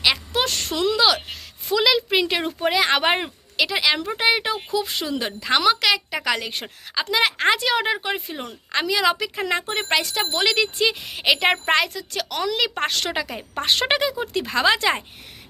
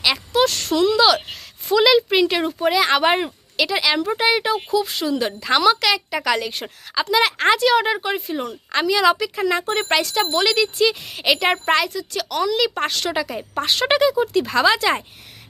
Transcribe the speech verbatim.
এত সুন্দর ফুলেল প্রিন্টের উপরে, আবার এটার এমব্রয়ডারিটাও খুব সুন্দর, ধামাকা একটা কালেকশন। আপনারা আজই অর্ডার করে ফেলুন, আমি আর অপেক্ষা না করে প্রাইসটা বলে দিচ্ছি। এটার প্রাইস হচ্ছে অনলি পাঁচশো টাকায়। পাঁচশো টাকায় কুর্তি ভাবা যায়?